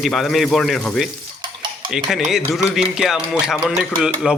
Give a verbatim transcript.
বাদামি বর্ণের হবে। এখানে দুটো ডিমকে আম্মু সামান্য একটু লবণ